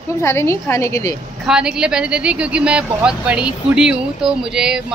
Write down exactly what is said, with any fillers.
तुम सारे नहीं खाने के लिए खाने के लिए पैसे दे दिए, क्योंकि मैं बहुत बड़ी फूडी हूँ तो मुझे